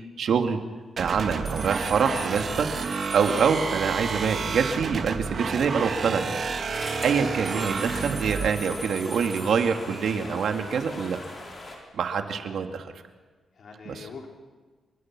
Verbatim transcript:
شغل، عمل أو رايح فرح، مناسبة أو، أو أنا عايزة أبان جدّي يبقى ألبس اللبس ده يبقى أنا مقتنع بيه. أيًا كان مين هيتدخّل غير أهلي أو كده يقول لي غيّر كليًا أو اعمل كذا، لأ، ما حدش له إن هو يتدخّل في كده، يعني بس.